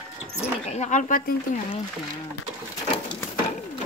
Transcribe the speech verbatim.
Gini kayak yang alpatin tinggal.